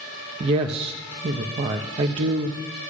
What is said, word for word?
"Yes," he replied, "I do."